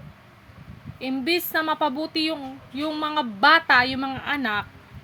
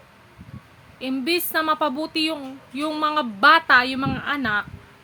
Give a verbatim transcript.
Imbis na mapabuti yung, yung mga bata, yung mga anak,